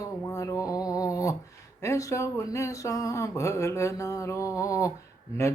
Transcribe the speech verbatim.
મારો એ સૌને સાંભળનારો